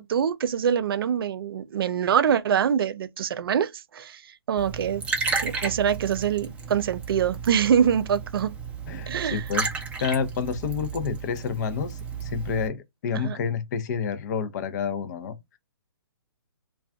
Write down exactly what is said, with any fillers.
tú, que sos el hermano men menor, ¿verdad? De de tus hermanas, como que es hora de que sos el consentido, un poco. Sí, pues, cada cuando son grupos de tres hermanos, siempre hay, digamos Ajá. que hay una especie de rol para cada uno, ¿no?